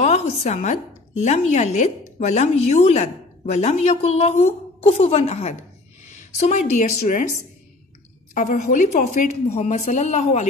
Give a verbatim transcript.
الله الصمد لم يلد ولم يولد ولم يكن له كفوا أحد. So my dear students, our holy prophet Muhammad sallallahu alaihi